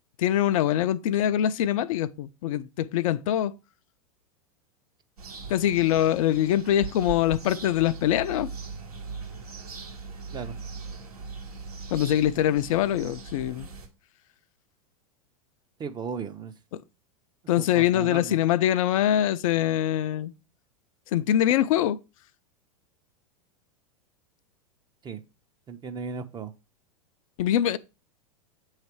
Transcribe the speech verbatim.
tienen una buena continuidad con las cinemáticas, po, porque te explican todo. Casi que lo, el gameplay es como las partes de las peleas, ¿no? Claro. Cuando sigue la historia principal, yo, sí. Sí, pues obvio. Entonces, viéndote la cinemática nomás, se, se entiende bien el juego. Sí, se entiende bien el juego. Y por ejemplo,